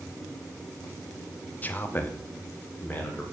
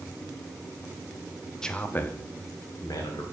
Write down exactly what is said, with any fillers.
Chop it, Manager.